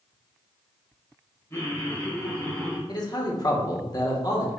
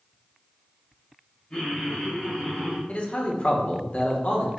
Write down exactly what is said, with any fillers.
It is highly probable that of all the